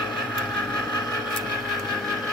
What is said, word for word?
(no speech)